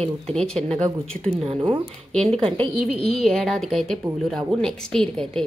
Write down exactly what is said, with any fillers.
నేను ఉత్తినే చిన్నగా గుచ్చుతున్నాను, ఎందుకంటే ఇవి ఈ ఏడాదికి అయితే పూలు రావు, నెక్స్ట్ ఇయర్కి అయితే